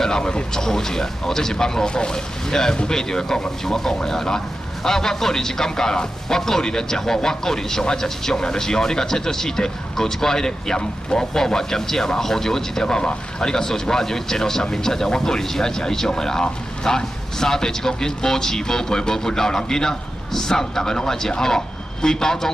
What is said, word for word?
男的佫足好食啊！哦，这是网络讲的，因为有买着的讲啊，毋是我讲的啊啦。啊，我个人是感觉啦，我个人的食法，我个人上爱食一种啦，就是吼，你甲切做四块，搁一寡迄个盐，我我话咸正嘛，胡椒粉一点仔嘛，啊，你甲烧一寡就煎到三明治，我个人是爱食迄种的啦哈。来，三块一公斤，无刺无皮无骨，老人囡仔送，大家拢爱食，好无？规包装。